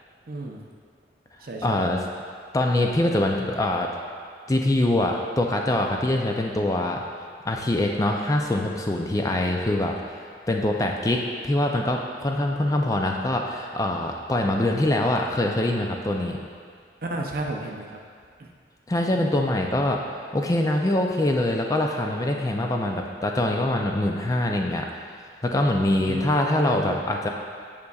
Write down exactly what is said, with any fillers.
อืมใช่เอ่อใช่ตอนนี้พี่ปัจจุบันเอ่อ จี พี ยู อ่ะตัวการ์ดจอครับพี่จะใช้เป็นตัว อาร์ ที เอ็กซ์ เนาะห้าศูนย์หกศูนย์ ที ไอ คือแบบเป็นตัวแปดกิกพี่ว่ามันก็ค่อนข้างค่อนข้างพอนะก็เอ่อปล่อยมาเดือนที่แล้วอ่ะเคยเคยได้ยินไหมครับตัวนี้ อ่าใช่ผมเห็นนะครับใช่ใช่เป็นตัวใหม่ก็โอเคนะพี่ว่าโอเคเลยแล้วก็ราคามันไม่ได้แพงมากประมาณแบบตาจอนี้ก็ประมาณหมื่นห้าอะไรอย่างเงี้ยแล้วก็เหมือนมีอืถ้าถ้าเราแบบมอาจจะ